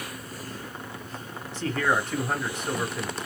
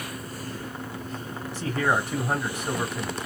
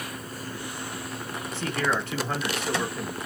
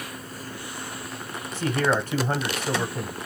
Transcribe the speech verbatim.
See here are two hundred silver pin